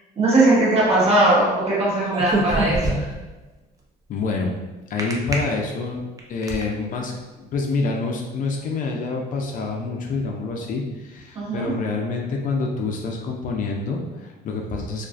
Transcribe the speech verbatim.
No sé si a ti te ha pasado o qué consejo me das para eso. Bueno, ahí para eso, eh, más, pues mira, no es, no es que me haya pasado mucho, digámoslo así, pero Ujú. realmente cuando tú estás componiendo, lo que pasa es